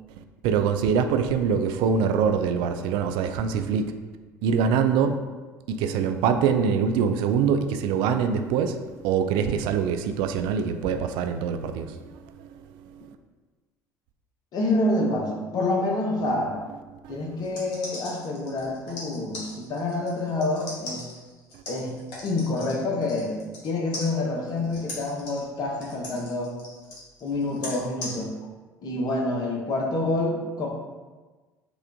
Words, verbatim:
Pero ¿considerás, por ejemplo, que fue un error del Barcelona, o sea, de Hansi Flick, ir ganando y que se lo empaten en el último segundo y que se lo ganen después? ¿O crees que es algo que es situacional y que puede pasar en todos los partidos? Es error del Barça. Por lo menos, o sea, tienes que asegurar tu. Si estás ganando tres a dos, es, es incorrecto que tiene que ser un error siempre que te hagas un gol casi faltando un minuto, dos minutos. Y bueno, el cuarto gol,